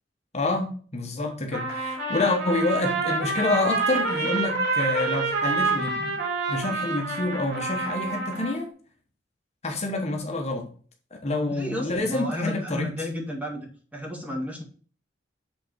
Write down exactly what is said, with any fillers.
اه بالظبط كده. ولا ويوقت المشكله بقى اكتر، يقول لك آه، لو حلت لي بشرح اليوتيوب او بشرح اي حته تانية هحسب لك المساله غلط، ليه لو يا اسطى؟ ما هو لازم انا تحل انا متضايق بطريقتي. جدا بقى من ده. احنا بص ما عندناش